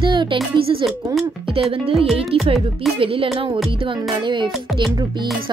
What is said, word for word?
இது ten pieces இருக்கும். இது வந்து எயிட்டி ஃபைவ் ருபீஸ். வெளியிலலாம் ஒரு இது வாங்கினாலே டென் ருபீஸ்